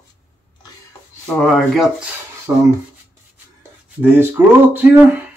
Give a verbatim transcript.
So I got some these growth here.